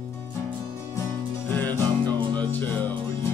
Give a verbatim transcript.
And I'm gonna tell you.